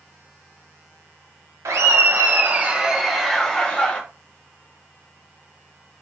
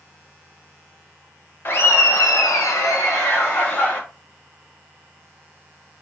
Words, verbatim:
(no speech)